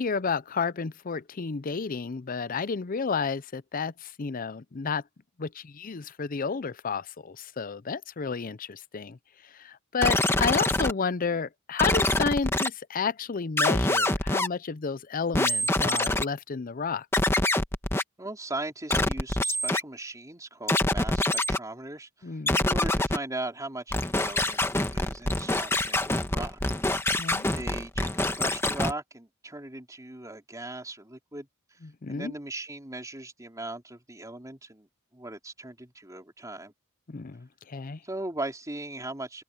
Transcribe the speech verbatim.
Hear about carbon fourteen dating, but I didn't realize that that's, you know, not what you use for the older fossils. So that's really interesting. But I also wonder, how do scientists actually measure how much of those elements are left in the rocks? Well, scientists use special machines called mass spectrometers Mm. in order to find out how much of the element is in solution in the rock. They just compress the rock and turn it into a gas or liquid, and then Hmm. the machine measures the amount of the element and what it's turned into over time. Okay. So, by seeing how much